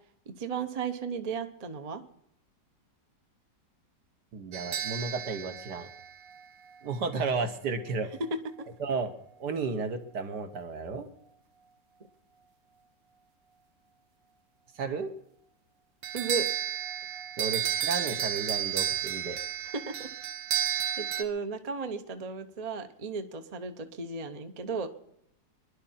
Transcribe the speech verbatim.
一番最初に出会ったのは？やばい、物語は知らん。桃太郎は知ってるけど。えっと、鬼に殴った桃太郎やろ？猿？うぶ。俺知らんねん、猿以外の動物で。えっと、仲間にした動物は犬と猿とキジやねんけど、